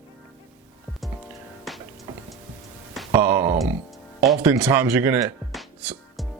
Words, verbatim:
Um, oftentimes you're gonna